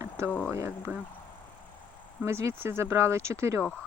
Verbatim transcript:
то якби ми звідси забрали чотирьох